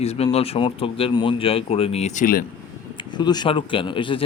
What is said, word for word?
ইস্টবেঙ্গল সমর্থকদের মন জয় করে নিয়েছিলেন। শুধু শাহরুখ কেন, এসেছেন